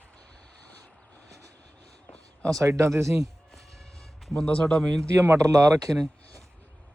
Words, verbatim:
ਆ ਸਾਈਡਾਂ ਤੇ ਅਸੀਂ ਬੰਦਾ ਸਾਡਾ ਮਿਹਨਤੀ ਆ ਮਟਰ ਲਾ ਰੱਖੇ ਨੇ।